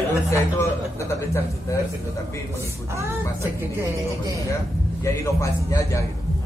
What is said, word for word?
Menurut saya itu tetap Charcuter gitu, tapi mengikuti masa ini ya, ya inovasinya aja gitu.